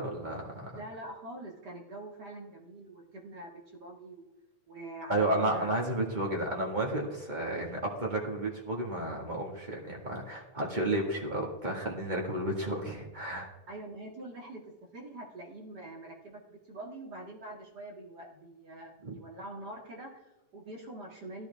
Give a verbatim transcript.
والّا لا، لأ خالص، كان الجو فعلًا جميل وركبنا بيتش باجي و أيوه، أنا أنا وعملنا عايز البيتش باجي ده، أنا موافق بس يعني أفضل راكب البيتش باجي ما ما أقومش يعني ما حدش يقول لي امشي بقى وبتاع خليني راكب البيتش باجي. أيوه، ما هي طول رحلة السفاري هتلاقيه م مركّبك بيتش باجي، وبعدين بعد شوية بيو بي بيولّعوا نار كده وبيشووا مارشميلو